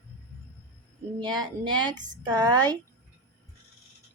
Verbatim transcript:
Nya, next kay